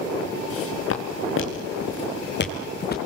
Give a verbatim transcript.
(no speech)